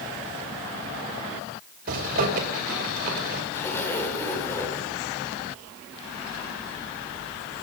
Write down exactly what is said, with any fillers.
(no speech)